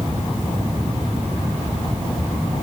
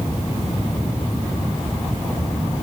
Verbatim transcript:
(no speech)